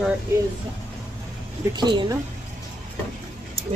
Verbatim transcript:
Is the kin.